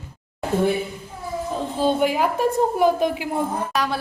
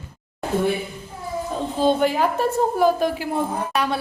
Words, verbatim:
होय हो बाई, आता झोपला होता की मग आम्हाला